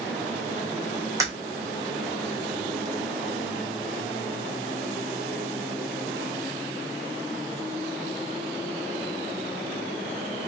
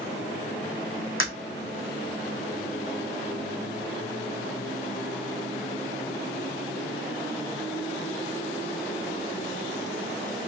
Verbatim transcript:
(no speech)